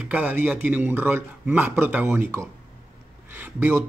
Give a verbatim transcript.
cada día tienen un rol más protagónico. Veo